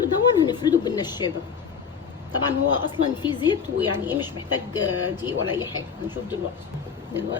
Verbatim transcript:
دون هنفرده بالنشابه. طبعا هو اصلا فيه زيت ويعني ايه مش محتاج دقيق ولا اي حاجه. هنشوف دلوقتي دلوقتي